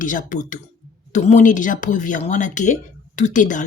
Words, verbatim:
déjà poto. Tout le monde est déjà preuve yango wana que tout est dans